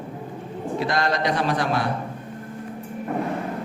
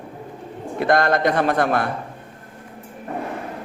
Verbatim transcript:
Kita latihan sama-sama.